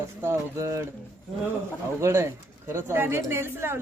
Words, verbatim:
रस्ता अवघड अवघड आहे खरंच.